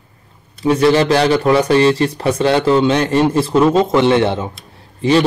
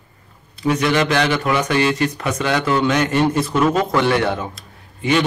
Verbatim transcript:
इस जगह पे आकर थोड़ा सा ये चीज़ फंस रहा है, तो मैं इन स्क्रू को खोलने जा रहा हूँ। ये